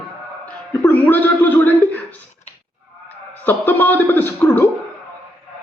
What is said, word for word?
ఇప్పుడు మూడో చాట్లో చూడండి, సప్తమాధిపతి శుక్రుడు